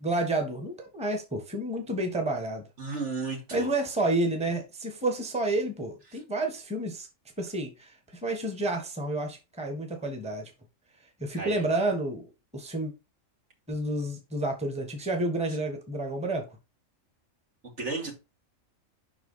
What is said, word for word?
Gladiador. Nunca mais, pô. Filme muito bem trabalhado. Muito. Mas não é só ele, né? Se fosse só ele, pô, tem vários filmes, tipo assim, principalmente os de ação, eu acho que caiu muita qualidade, pô. Eu fico Aí, lembrando os filmes dos, dos atores antigos. Você já viu o Grande Dra- Dragão Branco? o grande